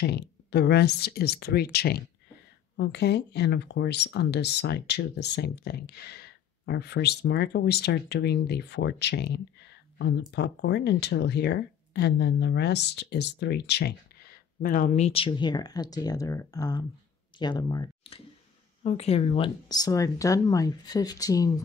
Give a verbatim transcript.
chain. The rest is three chain. Okay, and of course on this side too, the same thing. Our first marker, we start doing the four chain on the popcorn until here, and then the rest is three chain. But I'll meet you here at the other um, the other mark. Okay, everyone. So I've done my fifteen